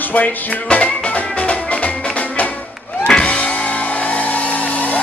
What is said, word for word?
suede shoe.